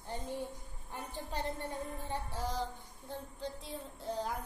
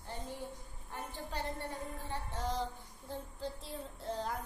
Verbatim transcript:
आणि आमच्या पहिल्यांदा नवीन घरात गणपती